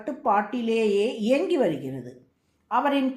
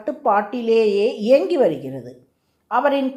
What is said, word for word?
கட்டுப்பாட்டிலேயே இயங்கி வருகிறது. அவரின்